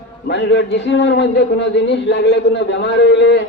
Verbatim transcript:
মানুষের জিসিমের মধ্যে কোনো জিনিস লাগলে, কোনো বেমার হইলে